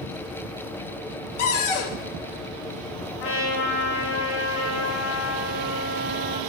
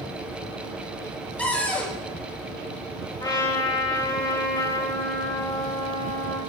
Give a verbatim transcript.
(no speech)